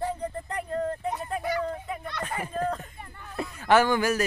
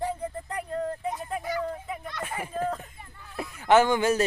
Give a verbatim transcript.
Tengo, tengo, tengo, tengo, tengo, tengo. Alam mo, Mel,